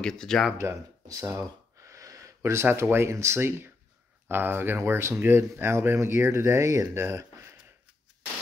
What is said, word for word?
get the job done. So we'll just have to wait and see. Uh, gonna wear some good Alabama gear today and uh,